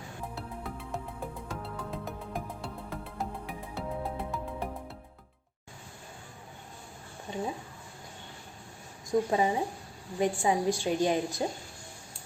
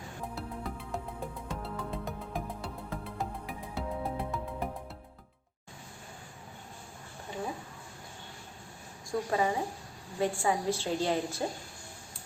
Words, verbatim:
பாருங்கள், சூப்பரான veg sandwich ready ஆயிடுச்சு.